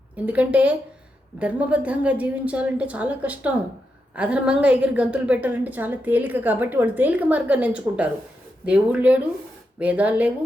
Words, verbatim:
ఎందుకంటే ధర్మబద్ధంగా జీవించాలంటే చాలా కష్టం, అధర్మంగా ఎగిరి గంతులు పెట్టాలంటే చాలా తేలిక. కాబట్టి వాళ్ళు తేలిక మార్గాన్ని ఎంచుకుంటారు. దేవుడు లేడు, వేదాలు లేవు,